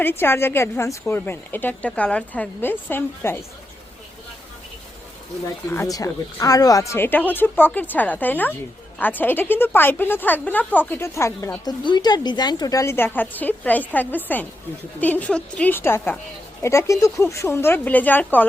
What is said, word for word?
Charge আগে advance করবেন। এটা একটা কালার থাকবে, সেম প্রাইস। আচ্ছা আরও আছে, এটা হচ্ছে পকেট ছাড়া তাই না? আচ্ছা এটা কিন্তু পাইপেনও থাকবে না, পকেটও থাকবে না। তো দুইটা ডিজাইন টোটালি দেখাচ্ছি, প্রাইস থাকবে সেম তিনশো ত্রিশ টাকা। এটা কিন্তু খুব সুন্দর ব্লেজার কলার।